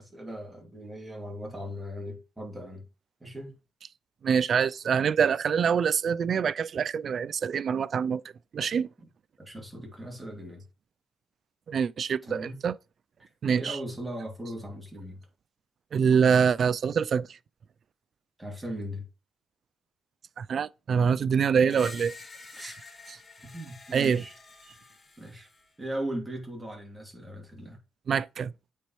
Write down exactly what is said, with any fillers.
أسئلة دينية معلومات عامة يعني أبدأ يعني. ماشي. ماشي، عايز هنبدأ خلينا الأول أسئلة دينية، بعد كده في الآخر نبقى نسأل إيه معلومات عامة وكده. ماشي؟ ماشي يا صديقي، أسئلة دينية. ماشي، ابدأ أنت. إيه ماشي. أول صلاة فرضت على المسلمين؟ ال- صلاة الفجر. عرفتها منين دي؟ ها، معلومات الدنيا قليلة ولا إيه؟ عيب. ماشي. ماشي. إيه أول بيت وضع للناس لعبادة الله؟ مكة.